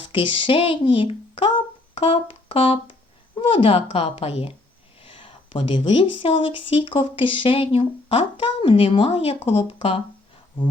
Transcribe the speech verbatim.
з кишені кап-кап-кап, вода капає. Подивився Олексійко в кишеню, а там немає колобка.